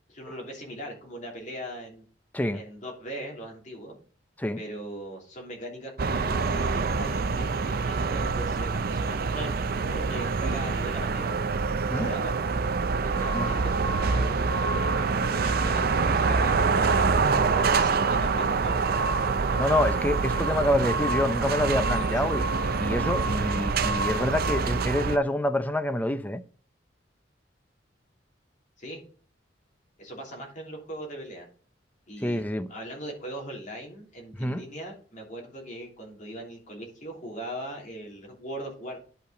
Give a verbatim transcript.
que uno lo ve similar, es como una pelea en, Sí, en dos D, los antiguos, sí. pero son mecánicas que entonces no, no se juega de buena manera. Se ¿Mm? da mal. ¿Mm? No, no, es que esto que me acabas de decir yo nunca me lo había planteado y, y eso, y, y es verdad que eres la segunda persona que me lo dice, ¿eh? Sí, eso pasa más en los juegos de pelea. Sí, Y sí, sí. hablando de juegos online, en, en ¿Mm? línea, me acuerdo que cuando iba en el colegio jugaba el World of War.